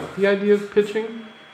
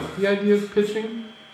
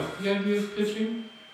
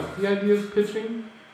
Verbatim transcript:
The idea of pitching